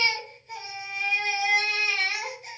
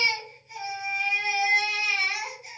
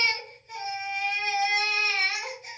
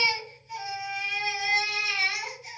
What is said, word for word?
(no speech)